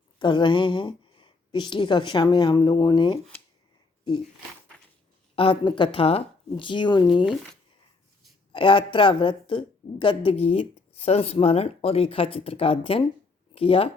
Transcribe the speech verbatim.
कर रहे हैं। पिछली कक्षा में हम लोगों ने आत्मकथा, जीवनी, यात्रावृत्त, गद्य गीत, संस्मरण और रेखा चित्र का अध्ययन किया।